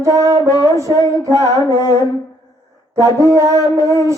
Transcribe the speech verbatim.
যাব সেইখানে কাঁদি আমি